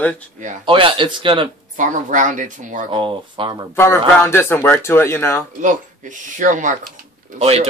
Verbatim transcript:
Yeah. Oh yeah, it's gonna. Farmer Brown did some work. Oh, Farmer Brown. Farmer Brown did some work to it, you know. Look, show my. Oh wait.